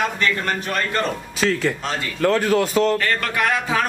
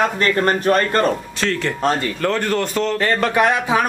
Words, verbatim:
देख एंजॉय करो। ठीक है हाँ जी। लो जी दोस्तों बकाया थान